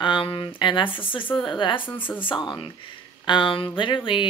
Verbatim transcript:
Um, and that's just the essence of the song. Um, literally,